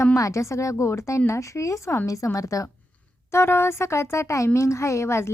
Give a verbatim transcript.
माझ्या सगळ्या गोडताईंना श्री स्वामी समर्थ. तर सकाळचा टायमिंग आहे वाजले